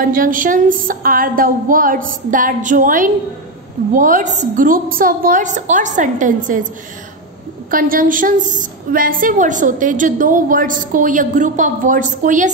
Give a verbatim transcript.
Conjunctions are the words that join words, groups of words or sentences. Conjunctions वैसे words होते हैं जो दो words को या group of words को या